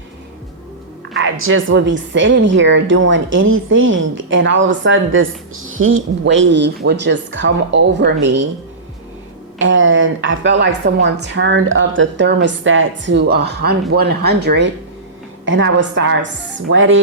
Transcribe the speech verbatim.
I just would be sitting here doing anything, and all of a sudden this heat wave would just come over me, and I felt like someone turned up the thermostat to one hundred, and I would start sweating.